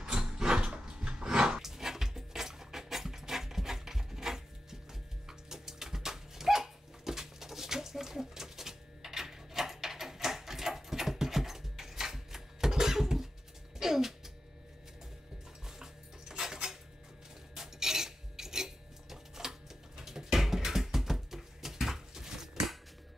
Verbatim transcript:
(no speech)